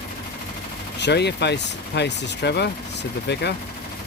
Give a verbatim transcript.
Show your face paces, Trevor, said the vicar.